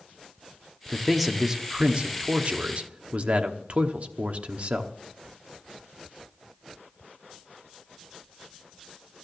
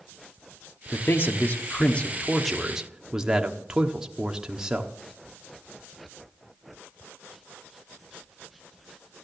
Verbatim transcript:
The face of this prince of torturers was that of Teufelsbürst himself.